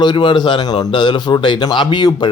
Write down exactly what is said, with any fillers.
ഒരുപാട് സാധനങ്ങളുണ്ട്. അതുപോലെ ഫ്രൂട്ട് ഐറ്റം, അബിയു പഴം